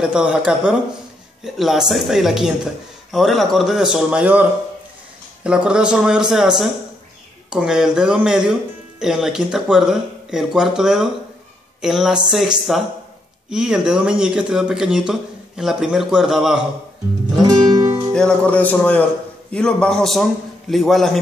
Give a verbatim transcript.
apretados acá, pero la sexta y la quinta. Ahora el acorde de sol mayor. El acorde de sol mayor se hace con el dedo medio en la quinta cuerda, el cuarto dedo en la sexta y el dedo meñique, este dedo pequeñito, en la primera cuerda abajo. ¿Verdad? Es el acorde de sol mayor. Y los bajos son igual las mismas.